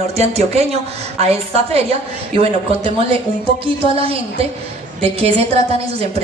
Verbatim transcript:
norte antioqueño a esta feria y bueno, contémosle un poquito a la gente de qué se tratan esos emprendimientos.